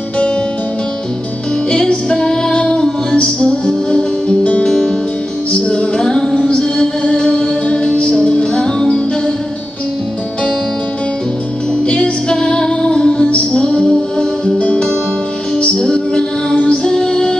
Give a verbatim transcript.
is boundless love surrounds us, around us is boundless love surrounds us.